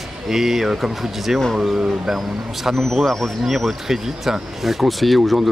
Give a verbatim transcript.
Et euh, comme je vous le disais, on, euh, ben, on, on sera nombreux à revenir euh, très vite. Et à conseiller aux gens de